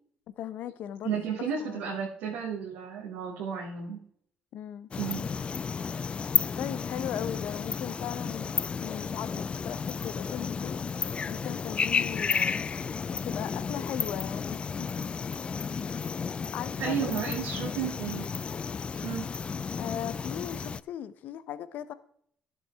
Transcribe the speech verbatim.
فهماكي انا برضو لكن في فكرت في ناس بتبقى الموضوع ده. مرتبة ال- الموضوع يعني. امم. طيب حلو قوي ده، انا ممكن فعلا يعني ساعات اقترحتك تقولي ممكن اخليه آه، تبقى اكله حلوه يعني. عارفه ايه أيوة، انت شوفي. مم. آه في شفتي في حاجه كده